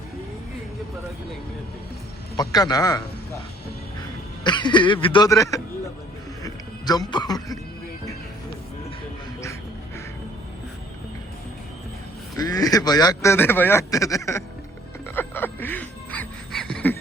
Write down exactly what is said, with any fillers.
ಪಕ್ಕನಾ ಬಿದ್ದೋದ್ರೆ jump ಭಯ ಆಗ್ತದೆ ಭಯ ಆಗ್ತದೆ